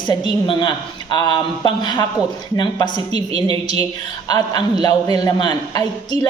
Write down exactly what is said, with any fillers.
isa ding mga um, panghakot ng positive energy, at ang laurel naman ay kilala